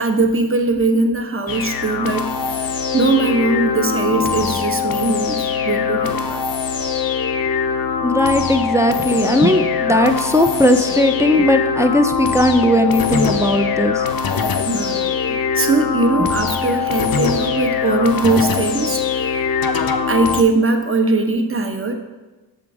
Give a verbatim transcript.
other people living in the house too, but no, my mom decides it's just me who's going to help her. Right, exactly. I mean, that's so frustrating, but I guess we can't do anything about this. So, you know, after helping her with all of those things, I came back already tired,